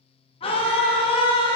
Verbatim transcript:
(no speech)